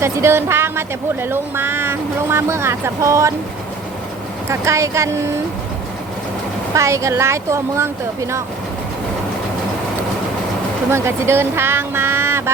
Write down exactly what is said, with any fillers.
ก็สิเดินทางมาแต่พูดเลยลงมาลงมาเมืองอาจสะพรก็ใกล้กันไปกันหลายตัวเมืองเต๋อพี่น้องเพื่อนก็สิเดินทางมา